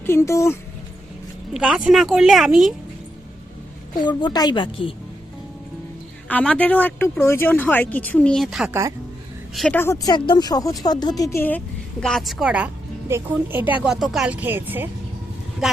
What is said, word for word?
কিন্তু গাছ না করলে আমি করবোটাই বাকি। আমাদেরও একটু প্রয়োজন হয় কিছু নিয়ে থাকার, সেটা হচ্ছে একদম সহজ পদ্ধতিতে গাছ করা। দেখুন এটা গতকাল খেয়েছে,